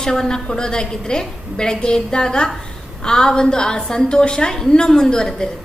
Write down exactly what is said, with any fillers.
ಸಂತೋಷವನ್ನ ಕೊಡೋದಾಗಿದ್ರೆ ಬೆಳಗ್ಗೆ ಎದ್ದಾಗ ಆ ಒಂದು ಆ ಸಂತೋಷ ಇನ್ನೂ ಮುಂದುವರೆದಿರುತ್ತೆ.